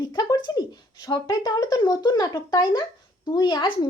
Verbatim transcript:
ভিক্ষা করছিলি? সবটাই তাহলে তো নতুন নাটক, তাই না? তুই আজ